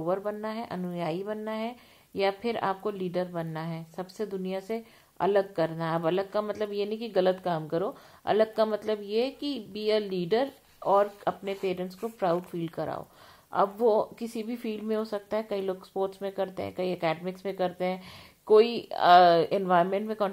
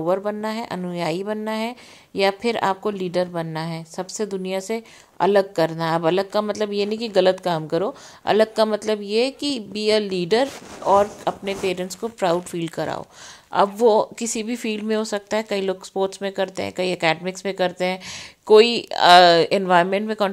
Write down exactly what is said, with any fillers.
Follower बनना है, अनुयायी बनना है, या फिर आपको लीडर बनना है, सबसे दुनिया से अलग करना है। अब अलग का मतलब ये नहीं कि गलत काम करो, अलग का मतलब ये कि बी अ लीडर और अपने पेरेंट्स को प्राउड फील कराओ। अब वो किसी भी फील्ड में हो सकता है, कई लोग स्पोर्ट्स में करते हैं, कई एकेडमिक्स में करते हैं, कोई एनवायरनमेंट में